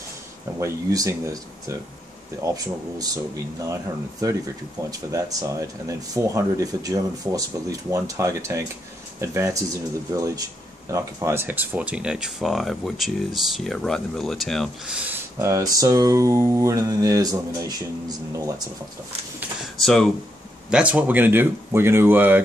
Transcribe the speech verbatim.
And we're using the, the, the optional rules, so it would be nine hundred thirty victory points for that side, and then four hundred if a German force of at least one Tiger tank advances into the village and occupies Hex fourteen H five, which is yeah right in the middle of town. Uh, so, and then there's eliminations and all that sort of fun stuff. So that's what we're going to do. We're going to uh,